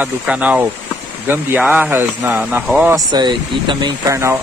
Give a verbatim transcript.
do canal Gambiarras na, na Roça e também canal,